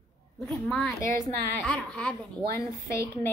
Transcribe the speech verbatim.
Look at mine. There's not I don't have any. One fake name.